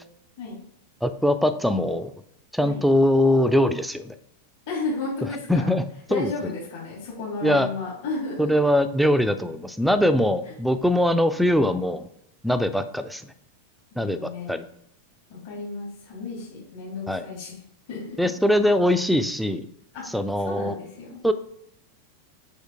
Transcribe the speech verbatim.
アクアパッツァもちゃんはい。と料理ですよね。本当ですか？そうです。大丈夫ですかね、そこのいや、ラインは。それは料理だと思います。鍋も、僕もあの冬はもう鍋ばっかですね。鍋ばっかり。ね、わかります。寒いし、めんどくはい。さいし。で、それで美味しいし、あ、そそうなんの、ですよ。